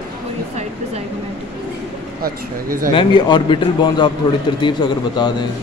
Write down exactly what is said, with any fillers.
और ये साइड पे ज़ाइगोमैटिक। अच्छा ये मैम ये ऑर्बिटल बोन्स आप थोड़ी तरतीब से अगर बता दें।